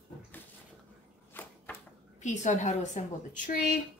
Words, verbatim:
piece on how to assemble the tree.